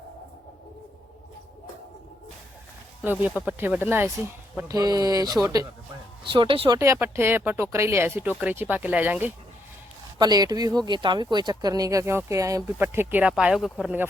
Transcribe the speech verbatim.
लो भी ਆਪਾਂ ਪੱਠੇ ਵੱਢਣ ਆਏ ਸੀ। ਪੱਠੇ ਛੋਟੇ ਛੋਟੇ ਛੋਟੇ ਆ ਪੱਠੇ ਆਪਾਂ ਟੋਕਰੇ ਹੀ ਲਿਆਏ ਸੀ, ਟੋਕਰੇ 'ਚ ਪਾ ਕੇ ਲੈ ਜਾਾਂਗੇ। ਪਲੇਟ ਵੀ ਹੋ ਗਏ ਤਾਂ ਵੀ ਕੋਈ ਚੱਕਰ ਨਹੀਂ ਗਾ, ਕਿਉਂਕਿ ਐ ਵੀ ਪੱਠੇ ਕੇਰਾ ਪਾਏ ਹੋਗੇ ਖੁਰਨੀਆਂ